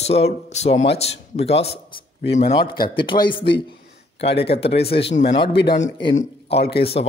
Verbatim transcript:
served so much because we may not catheterize the cardiac catheterization may not be done in all cases of